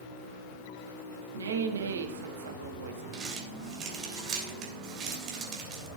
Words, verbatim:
Nay, nay, said several voices.